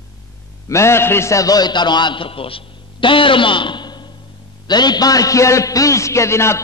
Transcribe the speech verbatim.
Μέχρι εδώ ήταν ο άνθρωπος. Τέρμα. Δεν υπάρχει ελπίς και δυνατότητα